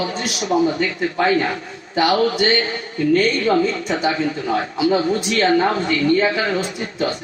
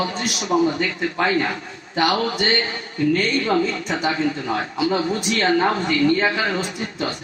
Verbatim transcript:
অদৃশ্য আমরা দেখতে পাই না, তাও যে নেই বা মিথ্যা তা কিন্তু নয়। আমরা বুঝি আর না বুঝি নিরাকারের অস্তিত্ব আছে।